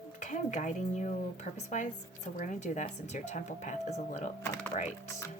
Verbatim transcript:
kind of guiding you purpose-wise. So we're going to do that since your temple path is a little upright.